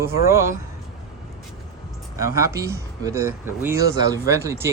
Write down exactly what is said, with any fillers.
Overall, I'm happy with the, the wheels. I'll eventually take